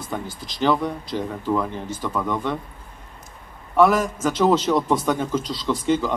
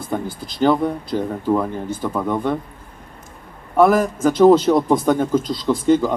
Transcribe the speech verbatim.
powstanie styczniowe, czy ewentualnie listopadowe, ale zaczęło się od powstania kościuszkowskiego,